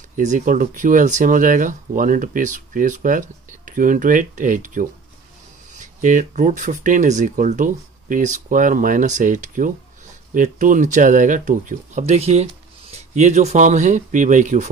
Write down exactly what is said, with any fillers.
Is equal to Q LCM हो जाएगा one into P P square Q into eight eight Q eight root fifteen is equal to P square minus eight Q ये to नीचे आ जाएगा to Q. अब देखिए ये जो form है पी बाई क्यू